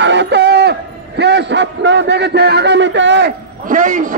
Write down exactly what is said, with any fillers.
যে স্বপ্ন দেখেছে আগামীতে সেই